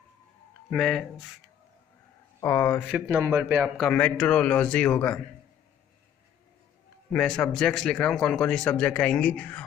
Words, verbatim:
में, और fifth number पे आपका मेट्रोलॉजी होगा। मैं सब्जेक्ट्स लिख रहा हूँ कौन कौन सी सब्जेक्ट आएंगी,